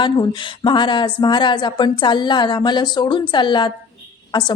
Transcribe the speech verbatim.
होऊन महाराज महाराज आपण चाललात, आम्हाला सोडून चाललात,